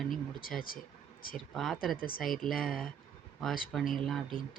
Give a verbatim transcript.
பண்ணி முடிச்சாச்சு. சரி பாத்திரத்தை சைடில் வாஷ் பண்ணிடலாம் அப்படின்ட்டு